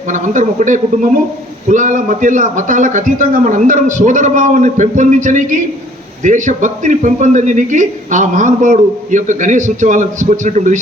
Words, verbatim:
మనమందరం ఒకటే కుటుంబము, కులాల మధ్యల మతాలకు అతీతంగా మనందరం సోదర భావాన్ని పెంపొందించడానికి, దేశభక్తిని పెంపొందించడానికి ఆ మహానుభావుడు ఈ యొక్క గణేష్ ఉత్సవాలను తీసుకొచ్చినటువంటి